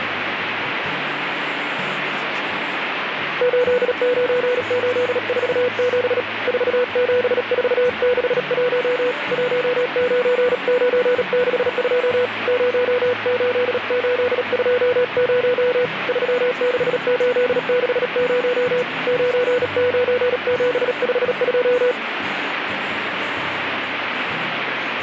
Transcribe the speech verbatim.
(no speech)